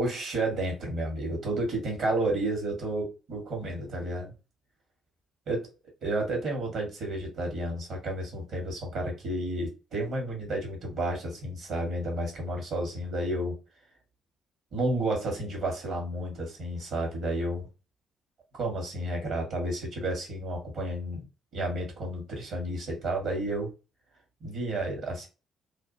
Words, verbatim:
Oxe, é dentro, meu amigo. Tudo que tem calorias eu tô comendo, tá ligado? Eu, eu até tenho vontade de ser vegetariano, só que ao mesmo tempo eu sou um cara que tem uma imunidade muito baixa, assim, sabe? Ainda mais que eu moro sozinho, daí eu não gosto, assim, de vacilar muito, assim, sabe? Daí eu, como assim, regra? Talvez se eu tivesse um acompanhamento com nutricionista e tal, daí eu via, assim.